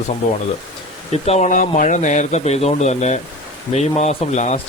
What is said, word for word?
സംഭവമാണിത്. ഇത്തവണ മഴ നേരത്തെ പെയ്തുകൊണ്ട് തന്നെ മെയ് മാസം ലാസ്റ്റ്